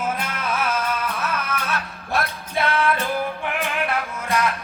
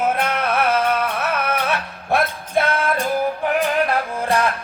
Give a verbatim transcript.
వచ్చారు